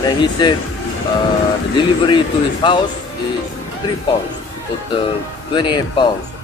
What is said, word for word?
And he said uh, the delivery to his house is three pounds, total twenty-eight pounds.